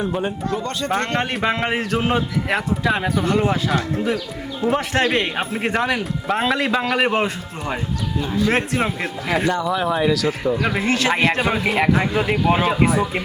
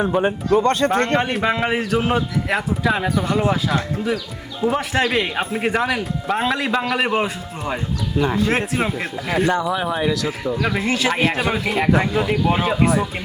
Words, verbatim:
বলেন প্রবাসে বাঙালি বাঙালির জন্য এত টান এত ভালোবাসা, কিন্তু প্রবাস লাইভে আপনি কি জানেন বাঙালি বাঙালির বড় শত্রু হয় না ম্যাক্সিমাম ক্ষেত্রে। না হয় হয় এটা সত্য। হিংসা যদি বড় কিছু